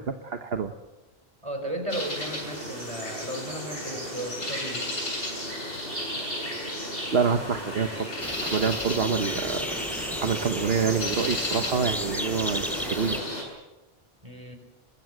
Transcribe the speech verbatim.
افتكرت حاجه حلوه. اه طب انت لو قدامك مثلا لو قدامك مثلا لا انا هسمع مليان صوت. مليان برضه عمل عمل كام اغنيه يعني من رايي الصراحه يعني هو حلوين.